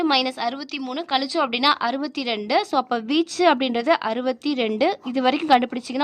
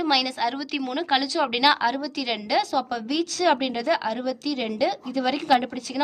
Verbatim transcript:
Minus அறுபத்தி மூணு கழிச்சோம் அப்படின்னா அறுபத்தி ரெண்டு. ஸோ அப்போ வீச்சு அப்படின்றது அறுபத்தி ரெண்டு. இது வரைக்கும் கண்டுபிடிச்சிங்கன்னா